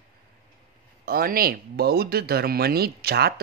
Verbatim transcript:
અને બૌદ્ધ ધર્મની જાત